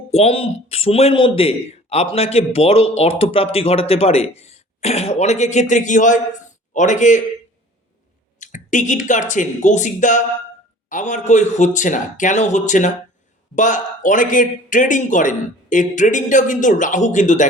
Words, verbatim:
কম সময়ের মধ্যে আপনাকে বড় অর্থপ্রাপ্তি ঘটাতে পারে। অনেকের ক্ষেত্রে কি হয়, অনেকে টিকিট কাটছেন, কৌশিকদা আমার কই হচ্ছে না, কেন হচ্ছে না, বা অনেকে ট্রেডিং করেন, এই ট্রেডিংটাও কিন্তু রাহু কিন্তু দেখ